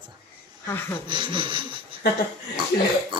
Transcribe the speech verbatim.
हा